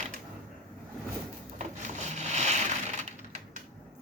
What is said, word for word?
(no speech)